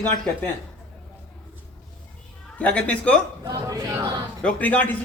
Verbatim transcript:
गांठ कहते हैं। क्या कहते हैं इसको? डॉक्टरी गांठ।